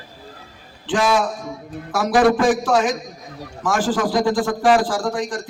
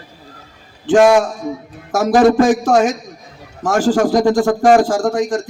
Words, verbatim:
ज्या कामगार उपायुक्त आहेत महाराष्ट्र शासनात त्यांचा सत्कार शारदाताई करतील.